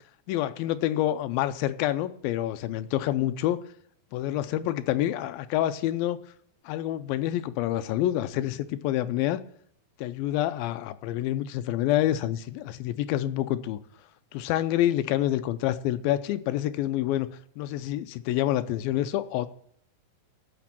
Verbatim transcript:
Digo, aquí no tengo mar cercano, pero se me antoja mucho poderlo hacer porque también a- acaba siendo algo benéfico para la salud. Hacer ese tipo de apnea te ayuda a, a prevenir muchas enfermedades, aci- acidificas un poco tu, tu sangre y le cambias el contraste del pH y parece que es muy bueno. No sé si, si te llama la atención eso o...